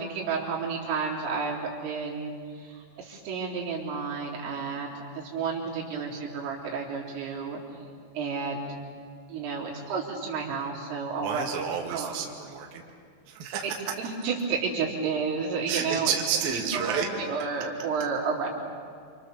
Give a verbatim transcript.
Thinking about how many times I've been standing in line at this one particular supermarket I go to, and you know it's closest to my house, so I'll Why is it run. always the Um, supermarket? it, it's just it just is, you It know, it's just is, right? convenient or or a rental.